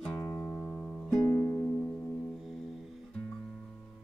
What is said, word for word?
(no speech)